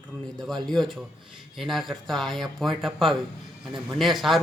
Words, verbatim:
ડૉક્ટરની દવા લ્યો છો એના કરતાં અહીંયા પોઈન્ટ અપાવી અને મને સારું